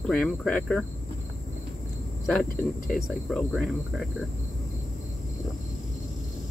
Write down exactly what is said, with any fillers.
graham cracker. That didn't taste like real graham cracker.